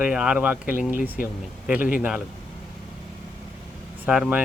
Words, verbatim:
ఆరు వాక్యాలు ఇంగ్లీషే ఉన్నాయి, తెలుగు నాలుగు. సార్ మా